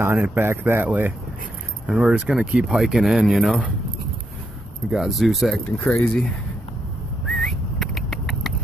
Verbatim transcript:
on it back that way. And we're just gonna keep hiking in, you know. We got Zeus acting crazy.